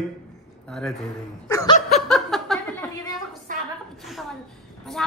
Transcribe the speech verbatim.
अरे दे देंगे।